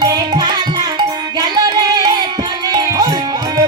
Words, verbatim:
দেখা গেল রে চলে